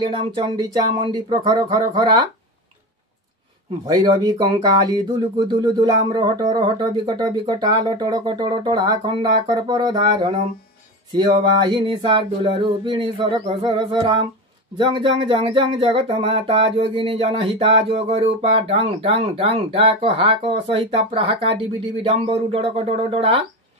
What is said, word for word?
नाम चंडी चामुंडी प्रखर खर खरा भैरवी कंकाली दुलुकु दुलु दुलाम रहट रहट विकट विकटाल टड़क टड़ टड़ा खंडा कर्पर धारणम शिववाहिनी शार्दुल रूपिणी सरक सरसराम जंग जंग जंग जंग जगत माता जोगिनी जनहिता जोग रूपा ढंग ढंग ढंग ढाक हाक सहिता प्रहाका डिबि डिबि डम्बरु डड़क डड़ डड़ा